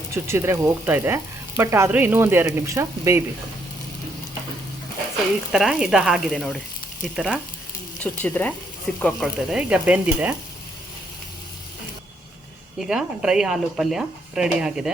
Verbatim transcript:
ಚುಚ್ಚಿದ್ರೆ ಹೋಗ್ತಾ ಇದೆ, ಬಟ್ ಆದರೂ ಇನ್ನೂ ಒಂದು ಎರಡು ನಿಮಿಷ ಬೇಯಬೇಕು. ಸೊ ಈ ಥರ ಇದು ಆಗಿದೆ ನೋಡಿ, ಈ ಥರ ಚುಚ್ಚಿದ್ರೆ ಸಿಕ್ಕೋಕ್ಕೊಳ್ತದೆ. ಈಗ ಬೆಂದಿದೆ. ಈಗ ಡ್ರೈ ಆಲೂ ಪಲ್ಯ ರೆಡಿ ಆಗಿದೆ.